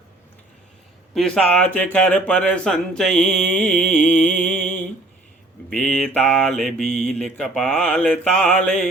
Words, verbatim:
पिशाच खर पर संचई बेताल बील कपाल ताले।